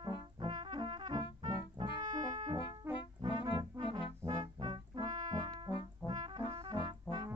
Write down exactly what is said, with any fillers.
(no speech)